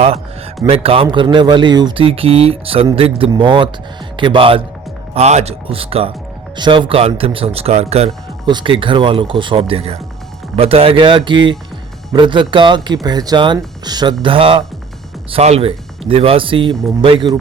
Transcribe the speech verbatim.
में काम करने वाली युवती की संदिग्ध मौत के बाद आज उसका शव का अंतिम संस्कार कर उसके घर वालों को सौंप दिया गया। बताया गया कि मृतका की पहचान श्रद्धा साल्वे निवासी मुंबई के रूप